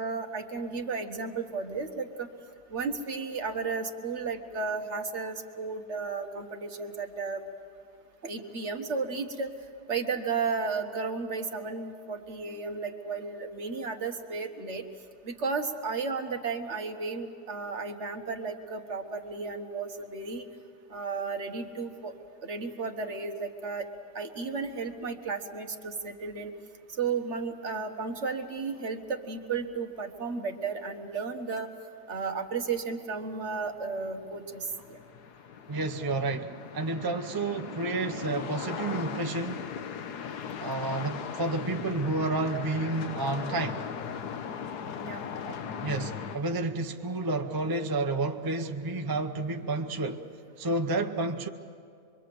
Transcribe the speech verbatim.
uh, I can give an example for this. Like uh, once we our uh, school like uh, has a sport uh, competitions at uh, eight p m. So reached by the ga- ground by seven forty a m. Like while many others were late because I on the time I wam- uh, I vamper like uh, properly and was very uh, ready to for, ready for the race. Like uh, I even helped my classmates to settle in. So mon- uh, punctuality helped the people to perform better and learn the uh, appreciation from uh, uh, coaches. Yeah. Yes, you are right. And it also creates a positive impression uh, for the people who are all being on time. Yeah. Yes, whether it is school or college or a workplace, we have to be punctual. So that punctual